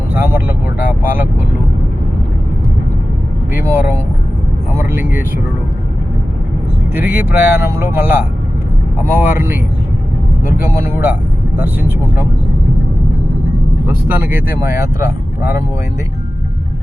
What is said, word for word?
సామర్లకోట, పాలకొల్లు, భీమవరం, అమరలింగేశ్వరుడు. తిరిగి ప్రయాణంలో మళ్ళా అమ్మవారిని దుర్గమ్మను కూడా దర్శించుకుంటాం. ప్రస్తుతానికైతే మా యాత్ర ప్రారంభమైంది.